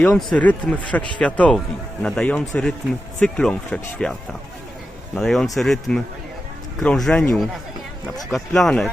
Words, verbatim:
nadający rytm wszechświatowi, nadający rytm cyklom wszechświata, nadający rytm krążeniu na przykład planet.